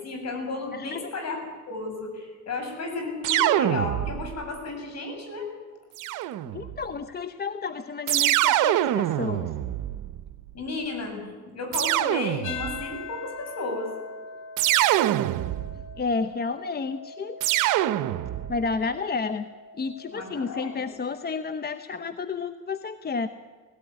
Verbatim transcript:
Sim, eu quero um bolo bem espalhafatoso. Eu acho que vai ser muito legal, porque eu vou chamar bastante gente, né? Então, isso que eu ia te perguntar, vai ser mais ou menos quantas pessoas? Menina, eu calculei umas cento e poucas pessoas. É, realmente vai dar uma galera. E tipo assim, cem pessoas você ainda não deve chamar todo mundo que você quer.